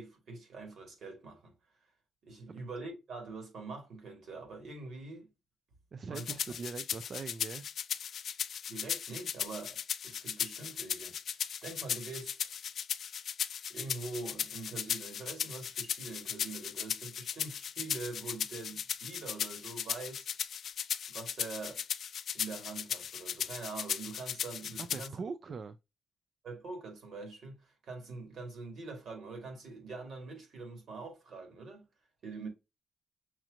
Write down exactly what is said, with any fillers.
richtig einfaches Geld machen. Ich überlege gerade, was man machen könnte, aber irgendwie... Es fällt nicht so direkt was ein, gell? Direkt nicht, aber es gibt bestimmt Wege. Denk mal, du gehst irgendwo im Casino. Ich weiß nicht, was für Spiele im Casino gibt, aber es gibt bestimmt Spiele, wo der Dealer oder so weiß, was der in der Hand hat oder so. Keine Ahnung. Du kannst dann... Du Ach, bei kannst Poker? Bei Poker zum Beispiel kannst du, kannst du einen Dealer fragen oder kannst du die anderen Mitspieler, muss man auch fragen, oder? Die, die mit